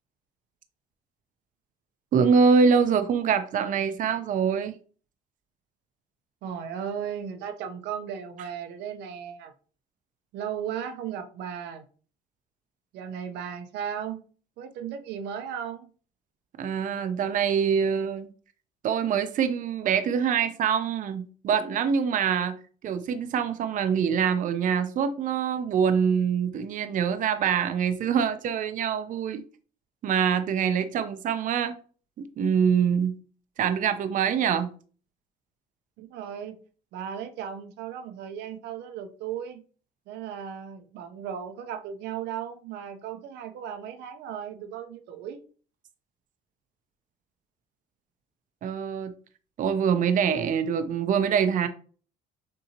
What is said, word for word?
Hương ơi, lâu rồi không gặp, dạo này sao rồi? Trời ơi, người ta chồng con đều huề rồi đây nè. Lâu quá không gặp bà. Dạo này bà làm sao? Có tin tức gì mới không? À, dạo này ờ, tôi mới sinh bé thứ hai xong, bận lắm nhưng mà kiểu sinh xong xong là nghỉ làm ở nhà suốt nó buồn, tự nhiên nhớ ra bà ngày xưa chơi với nhau vui. Mà từ ngày lấy chồng xong á, ừm, chả được gặp được mấy nhở? Đúng rồi, bà lấy chồng sau đó một thời gian sau tới lượt tôi. Nên là bận rộn có gặp được nhau đâu. Mà con thứ hai của bà mấy tháng rồi, được bao nhiêu tuổi? Ờ, tôi vừa mới đẻ được vừa mới đầy tháng.